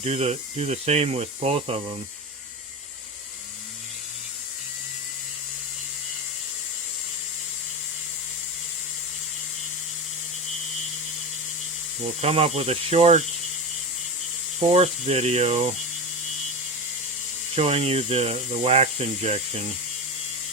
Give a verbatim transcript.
Do the do the same with both of them. We'll come up with a short fourth video showing you the, the wax injection.